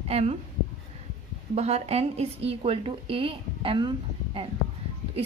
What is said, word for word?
M, बाहर N is equal to A M N. तो